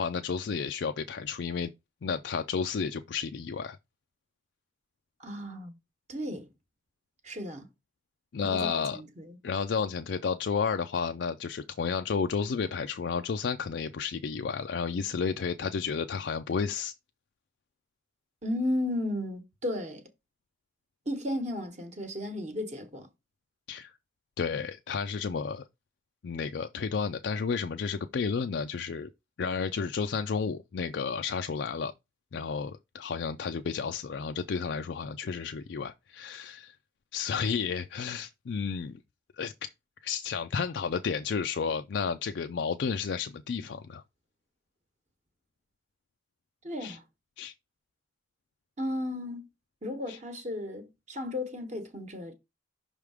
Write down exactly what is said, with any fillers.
啊，那周四也需要被排除，因为那他周四也就不是一个意外。啊，对，是的，然后再往那前推。然后再往前推到周二的话，那就是同样周五、周四被排除，然后周三可能也不是一个意外了，然后以此类推，他就觉得他好像不会死。嗯，对，一天一天往前推，实际上是一个结果。对，他是这么那个推断的，但是为什么这是个悖论呢？就是然而就是周三中午那个杀手来了，然后好像他就被绞死了，然后这对他来说好像确实是个意外，所以嗯，呃，想探讨的点就是说，那这个矛盾是在什么地方呢？对啊，嗯，如果他是上周天被通知了